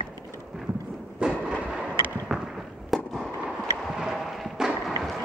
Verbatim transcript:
(no speech)